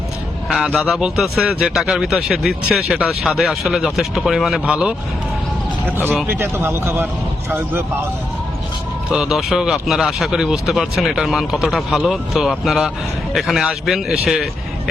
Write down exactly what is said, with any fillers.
হ্যাঁ, দাদা বলতেছে যে টাকার ভিতর সে দিচ্ছে সেটা স্বাদে আসলে যথেষ্ট পরিমাণে ভালো, এত ভালো খাবার স্বাভাবিকভাবে পাওয়া যায়। তো দর্শক, আপনারা আশা করি বুঝতে পারছেন এটার মান কতটা ভালো। তো আপনারা এখানে আসবেন, এসে